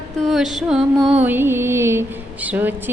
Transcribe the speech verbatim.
তো সময়ে সচি